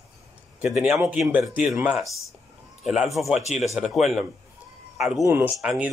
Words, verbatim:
que teníamos que invertir más. El Alfa fue a Chile, ¿se recuerdan? Algunos han ido